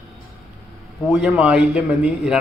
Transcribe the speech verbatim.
പൂയം ആയില്യം എന്നീ